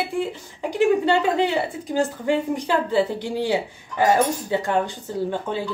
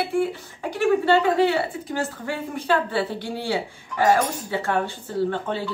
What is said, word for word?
اكيد بنات هذه تتكمل تخفيت مكتب تاعي أوس دقيقة شفت المقولة